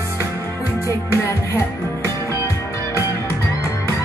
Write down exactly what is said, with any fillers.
We take Manhattan.